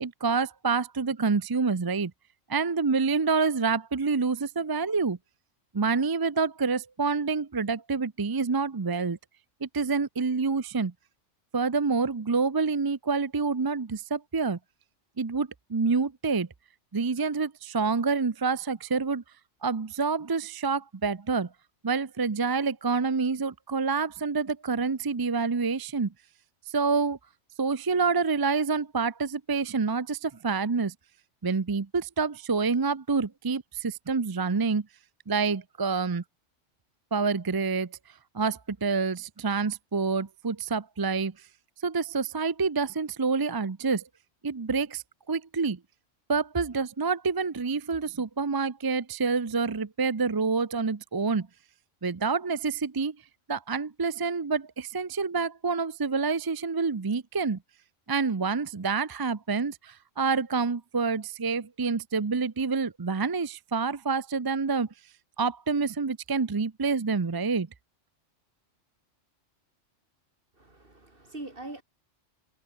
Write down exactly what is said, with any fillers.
it cost passed to the consumers, right? And the million dollars rapidly loses the value. Money without corresponding productivity is not wealth, it is an illusion. Furthermore, global inequality would not disappear, it would mutate. Regions with stronger infrastructure would absorb this shock better, while fragile economies would collapse under the currency devaluation. So, social order relies on participation, not just a fairness. When people stop showing up to keep systems running, like um, power grids, hospitals, transport, food supply. So the society doesn't slowly adjust, it breaks quickly. Purpose does not even refill the supermarket shelves or repair the roads on its own. Without necessity, the unpleasant but essential backbone of civilization will weaken. And once that happens, our comfort, safety, and stability will vanish far faster than the optimism which can replace them, right? See, I